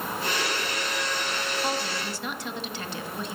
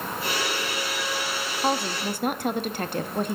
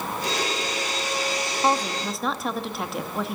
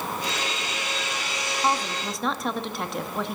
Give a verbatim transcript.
Halsey must not tell the detective what he